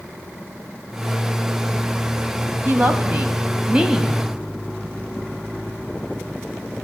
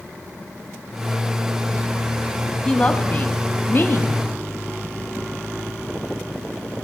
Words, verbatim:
He loved me. Me.